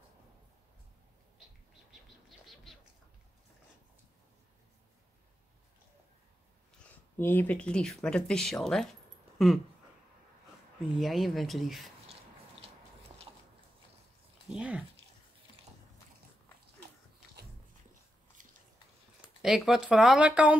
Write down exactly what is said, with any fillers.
Ja, je bent lief, maar dat wist je al, hè? Hm. Ja, je bent lief. Ja. Ik word van alle kanten